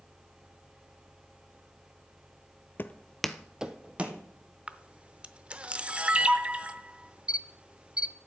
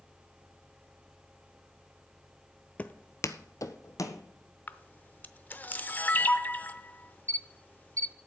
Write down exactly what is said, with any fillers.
(no speech)